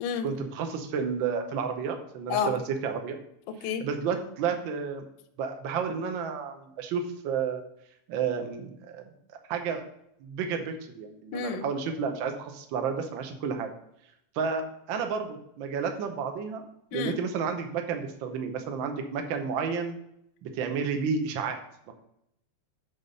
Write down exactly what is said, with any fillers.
كنت متخصص في ال- في العربيات، ان انا اشتغل اه سيفتي عربيه. اوكي بس دلوقتي طلعت آه، ب- بحاول ان انا اشوف آه، آه، حاجه بيجر بيكتشر، يعني ان انا بحاول امم اشوف، لا مش عايز اتخصص في العربيات بس، انا عايز اشوف كل حاجه. فانا بربط مجالاتنا ببعضيها، بان انت امم مثلا عندك مكن بتستخدميه، مثلا عندك مكن معين بتعملي بيه اشاعات مثلا،